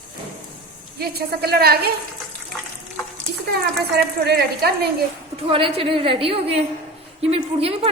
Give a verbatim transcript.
ये अच्छा सा कलर आ गया। इसी तरह यहाँ पे सारे भटूरे रेडी कर लेंगे। भटूरे चने रेडी हो गए। ये मेरी पूड़ियाँ भी